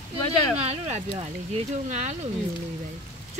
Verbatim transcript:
မကြတော့ငါလို့လားပြောရလေရေချိုးငါလို့မျိုးလေးပဲ